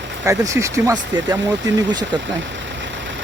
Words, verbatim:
काहीतरी सिस्टीम असते त्यामुळं ती निघू शकत नाही.